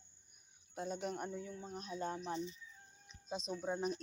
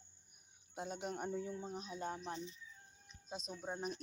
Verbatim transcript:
Talagang ano yung mga halaman sa sobra ng